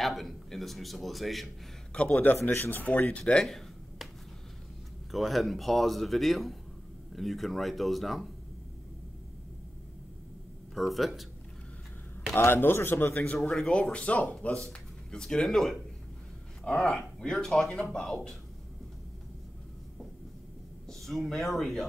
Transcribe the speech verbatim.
happen in this new civilization. A couple of definitions for you today. Go ahead and pause the video and you can write those down. Perfect. Uh, and those are some of the things that we're going to go over. So let's let's get into it. All right, we are talking about Sumeria.